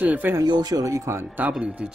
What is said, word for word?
是非常优秀的一款 W D